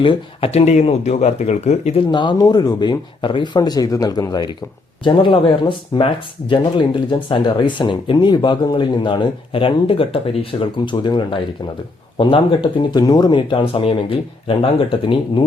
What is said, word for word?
Attend ചെയ്യുന്ന ഉദ്യോഗാർത്ഥികൾക്ക് ഇതിൽ നാനൂറ് രൂപയും റീഫണ്ട് ചെയ്ത് നൽകുന്നതായിരിക്കും. General awareness, maths, general intelligence and reasoning എന്നീ വിഭാഗങ്ങളിൽ നിന്നാണ് രണ്ട് ഘട്ട പരീക്ഷകൾക്കും ചോദ്യങ്ങൾ ഉണ്ടായിരിക്കുന്നത്. ഒന്നാം ഘട്ടത്തിന് തൊണ്ണൂറ് മിനിറ്റാണ് സമയമെങ്കിൽ രണ്ടാം ഘട്ടത്തിന്